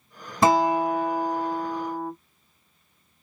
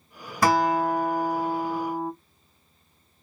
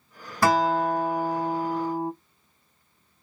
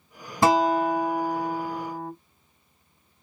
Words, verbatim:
(no speech)